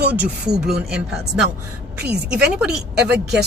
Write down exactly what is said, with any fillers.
told you full-blown empaths. Now please, if anybody ever gets